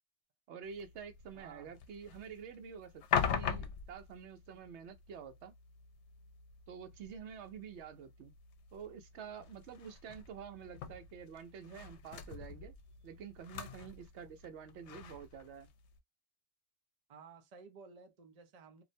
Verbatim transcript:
और ये ऐसा एक समय हाँ आएगा कि हमें रिग्रेट भी होगा सच में कि काश हमने उस समय मेहनत किया होता, तो वो चीज़ें हमें अभी भी याद होती। तो इसका मतलब उस टाइम तो हाँ हमें लगता है कि एडवांटेज है, हम पास हो जाएंगे, लेकिन कहीं ना कहीं इसका डिसएडवांटेज भी बहुत ज़्यादा है। हाँ, सही बोल रहे हैं तुम। जैसे हमने